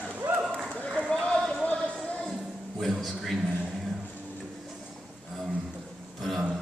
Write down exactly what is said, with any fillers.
Whale screen man, yeah. Um, but um.